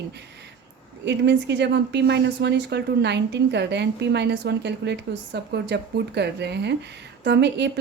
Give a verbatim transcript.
it means कि जब हम p minus one is equal to nineteen कर रहे हैं and p minus one calculate के उस सबको जब पुट कर रहे हैं तो हमें a